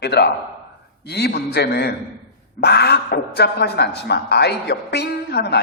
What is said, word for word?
얘들아, 이 문제는 막 복잡하진 않지만 아이디어 삥 하는